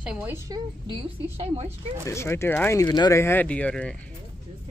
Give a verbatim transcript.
Shea Moisture? Do you see Shea Moisture? It's right there. I didn't even know they had deodorant.